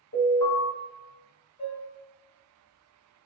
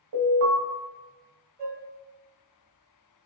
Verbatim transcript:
(no speech)